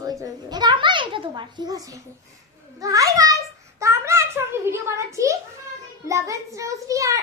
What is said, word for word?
এটা আমার এটা তোমার ঠিক আছে তো হাই গাইস তো আমরা একসঙ্গে ভিডিও বানাচ্ছি লেভেন রোজরি আর